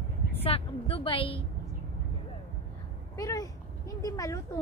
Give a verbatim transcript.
sa Dubai. Pero hindi maluto.